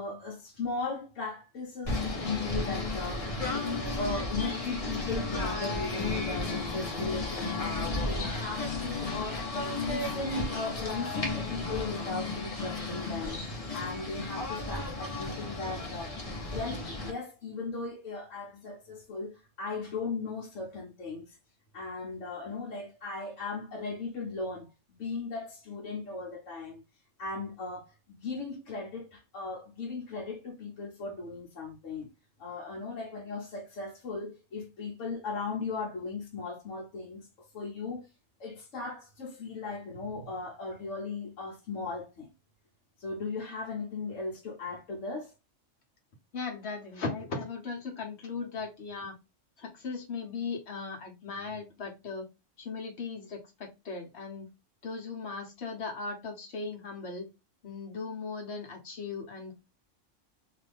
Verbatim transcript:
uh, small practices we can do that uh, can uh, motivate people rather more than the real things. We have to uh, listen, uh, listen to people without judging them, and we have to start admitting that uh, well, yes, even though uh, I'm successful, I don't know certain things, and uh, you know, like I am ready to learn, being that student all the time, and uh, giving credit uh, giving credit to people for doing something. Uh, you know, like when you're successful, if people around you are doing small small things for you, it starts to feel like, you know, uh, a really a small thing. So do you have anything else to add to this? Yeah, exactly. Right. I would also conclude that, yeah, success may be uh, admired, but uh, humility is expected. And those who master the art of staying humble mm, do more than achieve, and